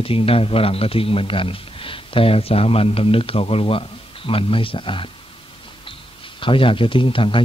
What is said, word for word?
ทิ้งได้ฝรั่งก็ทิ้งเหมือนกันแต่สามัญสำนึกเขาก็รู้ว่ามันไม่สะอาดเขาอยากจะทิ้งถังข